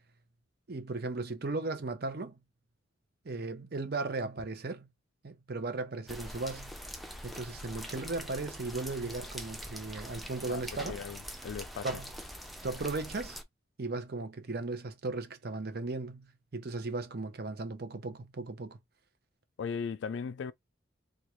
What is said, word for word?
Y por ejemplo, si tú logras matarlo, eh, él va a reaparecer, eh, pero va a reaparecer en su base. Entonces, en lo que él reaparece y vuelve a llegar como que al punto donde estaba, el espacio. Tú aprovechas y vas como que tirando esas torres que estaban defendiendo. Y entonces así vas como que avanzando poco a poco, poco a poco. Oye, y también tengo